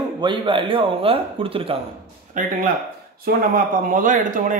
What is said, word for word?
y value அவங்க கொடுத்துருக்காங்க ரைட்டுங்களா. ஸோ நம்ம அப்போ மொதல் எடுத்தவொடனே